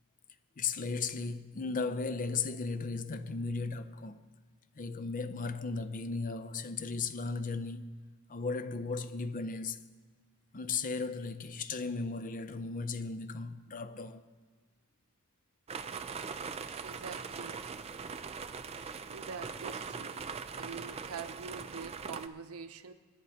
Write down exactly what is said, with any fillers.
It's lately in the way legacy creator is that immediate outcome, like ma- marking the beginning of a centuries-long journey awarded towards independence and shared like a history memory later moments even become dropped down. Exactly. Yeah, it's, I mean, it has been a great conversation.